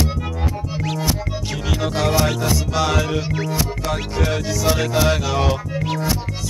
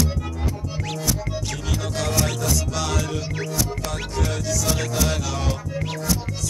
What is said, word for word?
君の乾いたスマイルパッケージされた笑顔